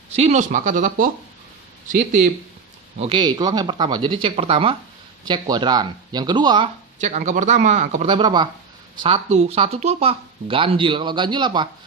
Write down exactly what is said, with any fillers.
sinus, maka tetap positif. Oke, itulah yang pertama. Jadi cek pertama, cek kuadran. Yang kedua, cek angka pertama. Angka pertama berapa? Satu. Satu itu apa? Ganjil. Kalau ganjil apa?